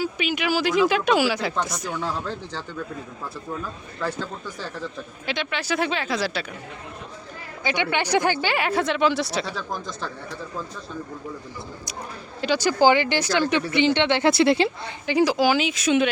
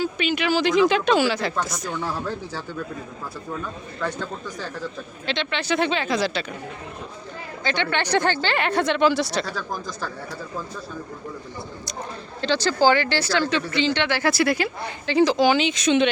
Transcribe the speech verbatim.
প্রিন্টের মধ্যে কিন্তু একটা ওড়না থাকবে, পাঁচ হাতে ওড়না হবে, নিচে হাতে বেপে নেবেন, পাঁচ হাতে ওড়না। প্রাইসটা পড়তেছে এক হাজার টাকা। এটা প্রাইসটা থাকবে এক হাজার টাকা। এটার প্রাইসটা থাকবে এক হাজার পঞ্চাশ টাকা। এক হাজার পঞ্চাশ টাকা, এক হাজার পঞ্চাশ, আমি ভুল বলে ফেলেছি। এটা হচ্ছে পরের ড্রেসটা, আমি একটু প্রিন্টটা দেখাচ্ছি, দেখেন এটা কিন্তু অনেক সুন্দর